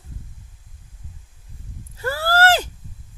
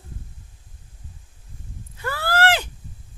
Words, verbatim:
เฮ้ย